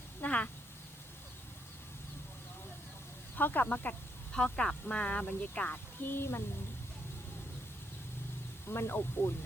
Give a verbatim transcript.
นะคะพอกลับมากัดพอกลับมาบรรยากาศที่มันมันอบอุ่น